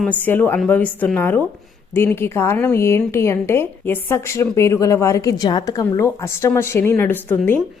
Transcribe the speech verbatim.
సమస్యలు అనుభవిస్తున్నారు. దీనికి కారణం ఏంటి అంటే ఎస్ అక్షరం పేరు గల వారికి జాతకంలో అష్టమ శని నడుస్తుంది.